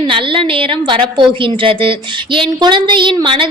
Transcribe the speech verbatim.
நல்ல நேரம் வரப்போகின்றது. என் குழந்தையின் மனதில்